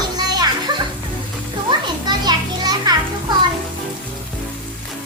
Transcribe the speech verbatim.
กินเลยอ่ะคือว่าเห็นตัวอยากกินเลยค่ะทุกคน